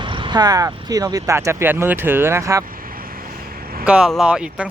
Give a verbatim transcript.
ถ้าพี่โนบิตะจะเปลี่ยนมือถือนะครับก็รออีกตั้ง